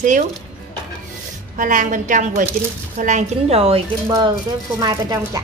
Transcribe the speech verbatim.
xíu. Khoai lang bên trong vừa chín, khoai lang chín rồi, cái bơ, cái phô mai bên trong chảy